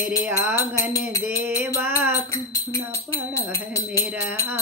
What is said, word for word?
मेरे आंगन देवा न पड़ा है मेरा